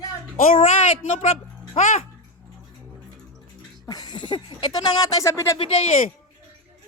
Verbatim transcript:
Alright, no problem. Ha? Ito na nga tayo sa bida-biday eh.